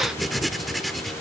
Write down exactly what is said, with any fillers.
(no speech)